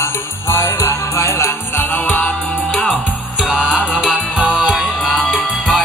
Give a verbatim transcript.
ถอยหลังถอยหลังสารวัตรเอ้าสารวัตรถอยหลัง